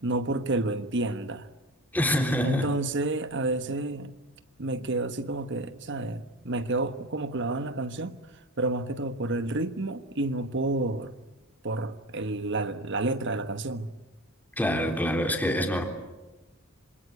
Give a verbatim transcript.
no porque lo entienda. Entonces, a veces me quedo así como que, ¿sabes? Me quedo como clavado en la canción, pero más que todo por el ritmo y no por, por el- la, la letra de la canción. Claro, claro, es que es normal.